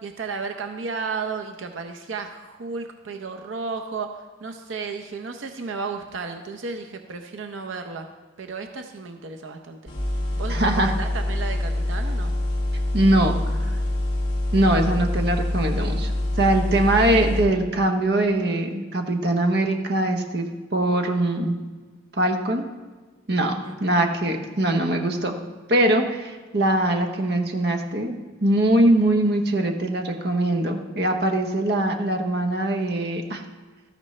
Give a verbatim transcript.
y hasta el haber cambiado y que aparecía Hulk pero rojo, no sé, dije, no sé si me va a gustar, entonces dije, prefiero no verla, pero esta sí me interesa bastante. ¿Vos recomendás también la de Capitán o no? No, no, esa no te la recomiendo mucho. O sea, el tema de- del cambio de Capitán América, Steve, por mm, Falcon, no, nada que ver, no, no me gustó. Pero la, la que mencionaste, muy, muy, muy chévere, te la recomiendo. Eh, aparece la, la hermana de, ah,